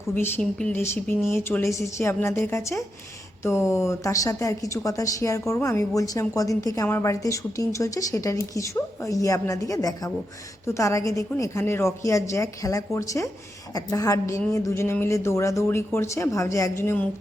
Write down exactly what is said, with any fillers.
খুবই simple recipe নিয়ে চলে এসেছি আপনাদের কাছে। তো তার সাথে আর কিছু কথা শেয়ার করব। আমি বলছিলাম কদিন থেকে আমার বাড়িতে শুটিং চলছে, সেটারই কিছু ইয়ে আপনাদেরকে দেখাবো। তো তার আগে দেখুন এখানে রকি আর জ্যাক খেলা করছে, একটা হাড্ডি নিয়ে দুজনে মিলে দৌড়াদৌড়ি করছে, ভাবছে একজনে মুখ